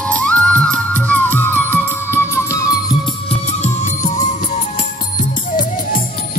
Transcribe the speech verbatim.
(no speech)